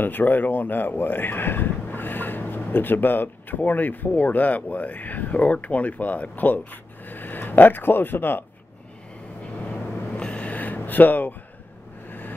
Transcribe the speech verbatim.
It's right on that way. It's about twenty-four that way, or twenty-five, close. That's close enough. So